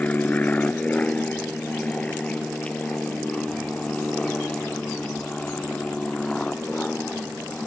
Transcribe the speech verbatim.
(no speech)